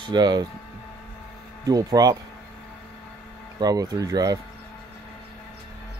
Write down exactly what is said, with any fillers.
Uh, dual prop, Bravo three drive.